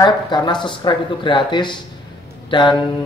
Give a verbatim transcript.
karena subscribe itu gratis dan